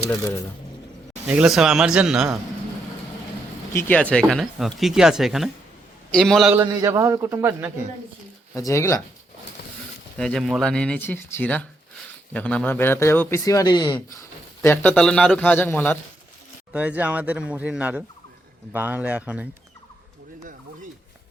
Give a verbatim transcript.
খুলে বেরোলো। এগুলো সব আমার জন্য। কি কি আছে এখানে? কি কি আছে এখানে? এই মোলাগুলো নিয়ে যাওয়া হবে কুটুম বাড়ি নাকি? আচ্ছা এগুলা এই যে মোলা নিয়ে নিয়েছি চিরা, এখন আমরা বেড়াতে যাবো পিসি বাড়ি। তো একটা তাহলে নাড়ু খাওয়া যাক মোলার। তো এই যে আমাদের মুড়ির নাড়ু বানালে এখনই